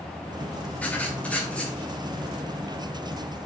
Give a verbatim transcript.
(no speech)